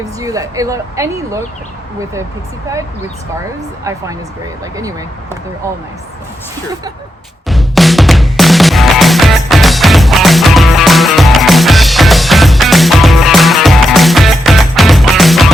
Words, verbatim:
gives you that any look with a pixie cut with scarves I find is great. Like anyway, they're all nice. So. Sure.